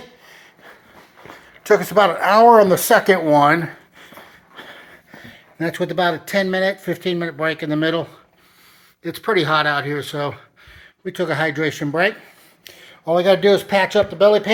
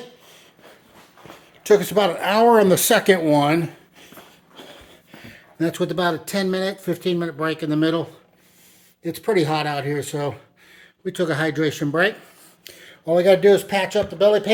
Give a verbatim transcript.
Took us about an hour on the second one. That's with about a ten minute, fifteen minute break in the middle. It's pretty hot out here, so we took a hydration break. All we got to do is patch up the belly pan.